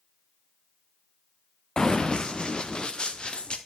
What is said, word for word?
(no speech)